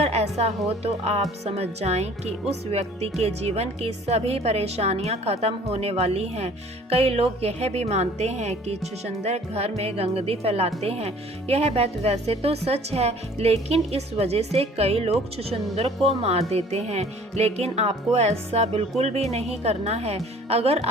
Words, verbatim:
अगर ऐसा हो तो आप समझ जाएं कि उस व्यक्ति के जीवन की सभी परेशानियां खत्म होने वाली हैं। कई लोग यह भी मानते हैं कि छुछंदर घर में गंदगी फैलाते हैं। यह बात वैसे तो सच है, लेकिन इस वजह से कई लोग छुछंदर को मार देते हैं। लेकिन आपको ऐसा बिल्कुल भी नहीं करना है। अगर